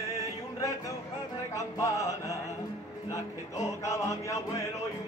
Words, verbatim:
Y un reloj de campana, la que tocaba mi abuelo y un